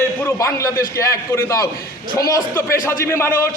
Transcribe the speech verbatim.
পুরো বাংলাদেশকে এক করে দাও। সমস্ত পেশাজীবী মানুষ